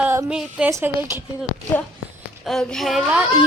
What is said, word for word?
मी ते सगळं घेतलं घ्यायला